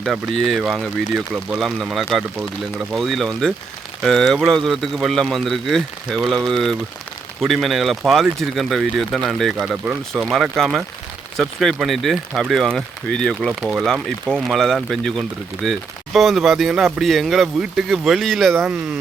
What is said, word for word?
அப்படியே வாங்க வீடியோக்குள்ளே போகலாம். இந்த மணக்காட்டு பகுதியில் எங்களோட பகுதியில் வந்து எவ்வளவு தூரத்துக்கு வெள்ளம் வந்திருக்கு, எவ்வளவு குடிமனைகளை பாதிச்சிருக்கின்ற வீடியோ தான் நான் இன்றைய காட்ட போகிறேன். ஸோ மறக்காமல் சப்ஸ்கிரைப் பண்ணிவிட்டு அப்படியே வாங்க வீடியோக்குள்ளே போகலாம். இப்போவும் மழை தான் பெஞ்சு கொண்டு இருக்குது. இப்போ வந்து பார்த்திங்கன்னா அப்படியே எங்களை வீட்டுக்கு வெளியில் தான்